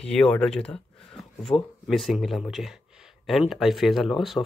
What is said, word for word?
ये ऑर्डर जो था वो मिसिंग मिला मुझे and I face a loss of